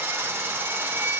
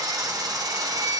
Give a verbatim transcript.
(no speech)